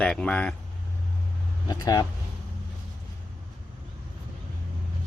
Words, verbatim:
แตกมานะครับ